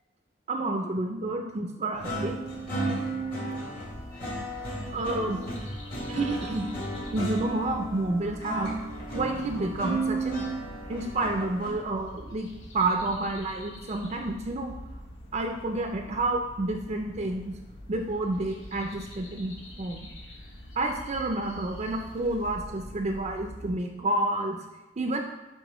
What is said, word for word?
I'm also doing good. Thanks for asking. Uh, you know, uh, mobiles have quietly become such an inspirable uh, like part of our life. Sometimes, you know, I forget how different things before they existed in home. I still remember when a phone was just a device to make calls, even